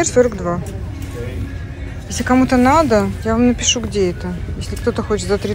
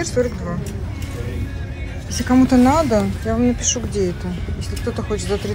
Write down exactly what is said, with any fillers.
сорок два. Если кому-то надо, я вам напишу, где это. Если кто-то хочет за три